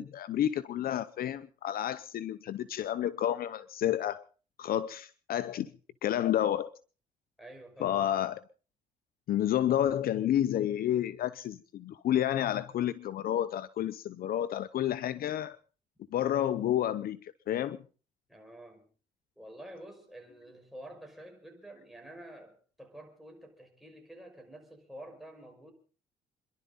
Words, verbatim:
امريكا كلها، فاهم؟ على عكس اللي ما بتهددش الامن القومي من السرقه، خطف، قتل، الكلام دوت. ايوه طبعا. فالنظام دوت كان ليه زي ايه اكسس الدخول يعني على كل الكاميرات، على كل السيرفرات، على كل حاجه بره وجوه امريكا، فاهم؟ اه والله بص، الحوار ده شيق جدا. يعني انا افتكرت وانت بتحكي لي كده كان نفس الحوار ده موجود